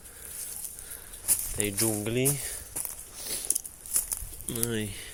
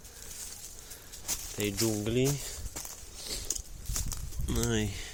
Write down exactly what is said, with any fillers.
tej dżungli. No i